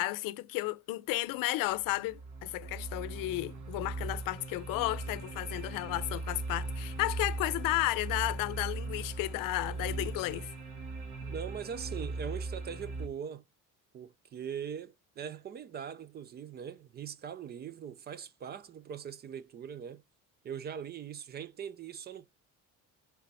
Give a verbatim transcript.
Aí eu sinto que eu entendo melhor, sabe? Essa questão de vou marcando as partes que eu gosto, aí vou fazendo relação com as partes. Acho que é coisa da área, da, da, da linguística e da, da, do inglês. Não, mas assim, é uma estratégia boa, porque é recomendado, inclusive, né? Riscar o livro faz parte do processo de leitura, né? Eu já li isso, já entendi isso, só não